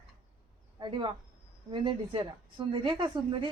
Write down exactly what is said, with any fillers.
അടി വാ ഇന്ന് ഇടിച്ചു തരാം. സുന്ദരിയൊക്കെ സുന്ദരി